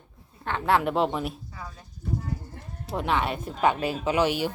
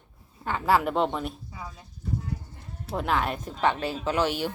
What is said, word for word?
อาบน้ำได้บ่มื้อนี้อาบเลยบ่หน้าสึกปากแดงปลอยอยู่